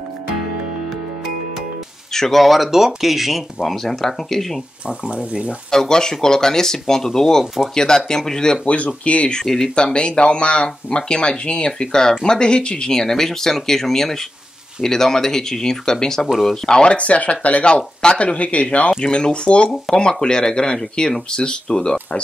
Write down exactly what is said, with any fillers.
Chegou a hora do queijinho. Vamos entrar com queijinho. Olha que maravilha. Eu gosto de colocar nesse ponto do ovo, porque dá tempo de depois o queijo, ele também dá uma, uma queimadinha, fica uma derretidinha, né? Mesmo sendo queijo Minas, ele dá uma derretidinha e fica bem saboroso. A hora que você achar que tá legal, taca-lhe o requeijão, diminua o fogo. Como a colher é grande aqui, não precisa de tudo, ó. Aí